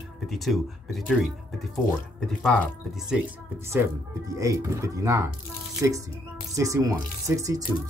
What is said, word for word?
fifty-two, fifty-three, fifty-four, fifty-five, fifty-six, fifty-seven, fifty-eight, fifty-nine, sixty, sixty-one, sixty-two,